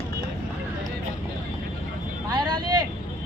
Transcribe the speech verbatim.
बाहेर आले.